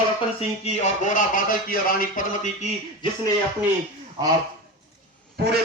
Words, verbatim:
रतन सिंह की और गोरा बादल की और रानी पद्मती की, जिसने अपनी पूरे